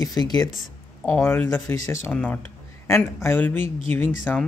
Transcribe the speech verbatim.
if he gets all the fishes or not, and I will be giving some